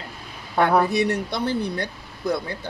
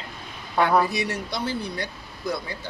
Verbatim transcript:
แต่อีกทีนึงต้องไม่มีเม็ดเปลือกเม็ด